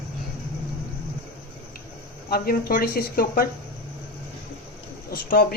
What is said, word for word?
अब ये मैं थोड़ी सी इसके ऊपर स्ट्रॉबेरी